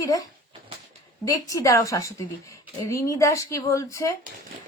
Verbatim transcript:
রে দেখছি, দাঁড়াও শাশ্বতী দি। রিনি দাস কি বলছে,